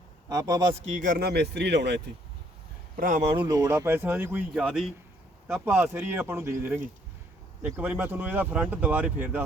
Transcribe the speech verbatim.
ਆਪਾਂ ਬਸ ਕੀ ਕਰਨਾ, ਮਿਸਤਰੀ ਲਾਉਣਾ ਇੱਥੇ। ਭਰਾਵਾਂ ਨੂੰ ਲੋੜ ਆ ਪੈਸਿਆਂ ਦੀ ਕੋਈ ਜ਼ਿਆਦਾ ਤਾਂ ਭਾਅ ਸਿਰ ਹੀ ਆਪਾਂ ਨੂੰ ਦੇ ਦੇਣਗੇ। ਇੱਕ ਵਾਰੀ ਮੈਂ ਤੁਹਾਨੂੰ ਇਹਦਾ ਫਰੰਟ ਦੁਬਾਰੇ ਫੇਰ ਦੱਸ